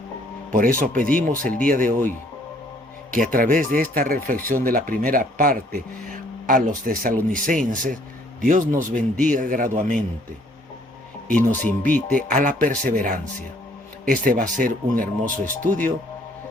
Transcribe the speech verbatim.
Por eso pedimos el día de hoy que a través de esta reflexión de la primera parte a los tesalonicenses, Dios nos bendiga gradualmente y nos invite a la perseverancia. Este va a ser un hermoso estudio